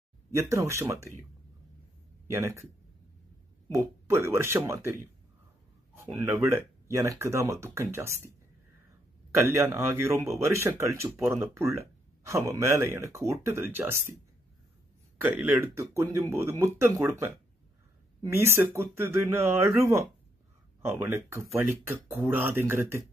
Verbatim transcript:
எத்தனை வருஷமா தெரியும்? எனக்கு முப்பது வருஷமா தெரியும். உன்னை விட எனக்கு தான் துக்கம் ஜாஸ்தி. கல்யாணம் ஆகி ரொம்ப வருஷம் கழிச்சு பிறந்த புள்ள, அவன் மேல எனக்கு ஒட்டுதல் ஜாஸ்தி. கையில எடுத்து கொஞ்சம் போது முத்தம் கொடுப்பேன், மீச குத்துதுன்னு அழுவான். அவனுக்கு வலிக்க கூடாதுங்கிறது